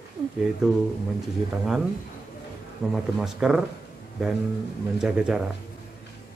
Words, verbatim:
yaitu mencuci tangan, memakai masker, dan menjaga jarak.